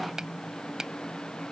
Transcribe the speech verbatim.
(no speech)